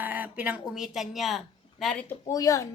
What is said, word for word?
pinang-umitan niya. Narito po yun.